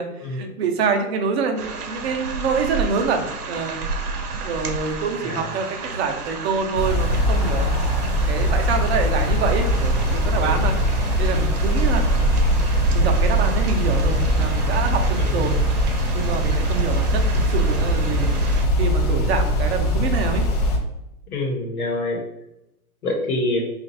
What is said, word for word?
Ừm. bị sai những cái nối rất là những cái lỗi rất là ngớ ngẩn. Ờ, rồi cũng chỉ học theo cái cách giải của thầy cô thôi mà cũng không hiểu cái tại sao người ta lại giải như vậy ấy, mình có đáp án mà. Nên là mình cứ nghĩ là mình đọc cái đáp án đấy mình hiểu rồi, là mình đã học được rồi, nhưng mà mình lại không hiểu bản chất thực sự nó là gì. Khi mà đổi dạng một cái là mình không biết nào ấy. Ừm, rồi. Vậy thì